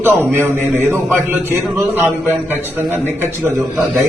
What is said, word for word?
మేము నేను ఏదో పార్టీలో చేరిన రోజు నా అభిప్రాయం ఖచ్చితంగా నిక్కచ్చిగా చెబుతా.